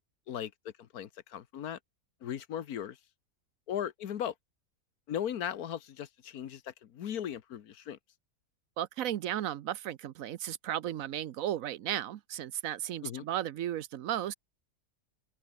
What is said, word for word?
like the complaints that come from that, reach more viewers, or even both. Knowing that will help suggest the changes that could really improve your streams. While cutting down on buffering complaints is probably my main goal right now, since that seems to hmm bother viewers the most.